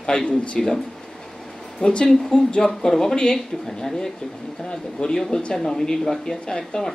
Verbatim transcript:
তাই তুলছিলাম। বলছেন খুব জব করবো, মানে একটুখানি আরে একটুখানি, এখানে ঘড়িও বলছে আর ন মিনিট বাকি আছে, একদম